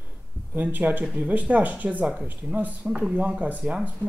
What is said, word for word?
În ceea ce privește asceza creștină, Sfântul Ioan Casian spune